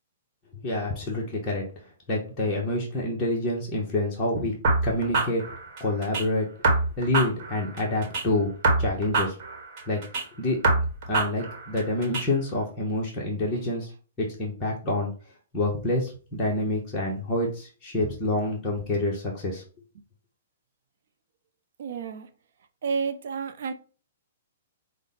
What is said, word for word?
Yeah, absolutely correct. Like the emotional intelligence influence how we communicate, collaborate, lead, and adapt to challenges. Like the uh, like the dimensions of emotional intelligence, its impact on workplace dynamics, and how it shapes long-term career success. Yeah, it uh, and